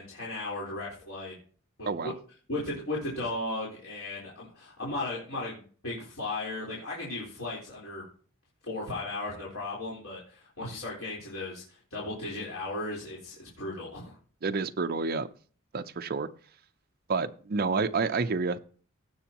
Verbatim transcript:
ten hour direct flight. With, oh wow! With, with the with the dog, and I'm I'm not a I'm not a big flyer. Like I can do flights under four or five hours, no problem. But once you start getting to those double digit hours, it's it's brutal. It is brutal, yeah, that's for sure. But no, I I, I hear you.